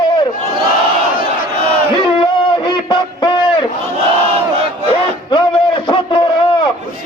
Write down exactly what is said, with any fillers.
লিল্লাহি তাকবীর। ইসলামের শত্রুরা